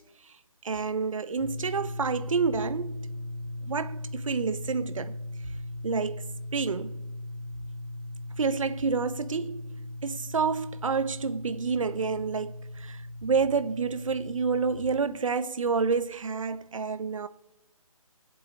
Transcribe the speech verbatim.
And uh, instead of fighting that, what if we listen to them? Like spring feels like curiosity, a soft urge to begin again, like wear that beautiful yellow yellow dress you always had, and uh,